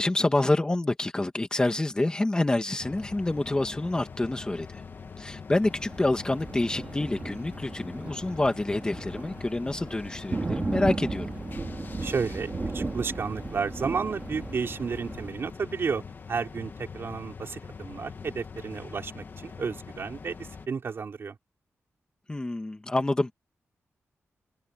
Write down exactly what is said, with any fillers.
Şimdi sabahları on dakikalık egzersizle hem enerjisinin hem de motivasyonun arttığını söyledi. Ben de küçük bir alışkanlık değişikliğiyle günlük rutinimi uzun vadeli hedeflerime göre nasıl dönüştürebilirim merak ediyorum. Şöyle, küçük alışkanlıklar zamanla büyük değişimlerin temelini atabiliyor. Her gün tekrarlanan basit adımlar hedeflerine ulaşmak için özgüven ve disiplin kazandırıyor. Hmm, anladım.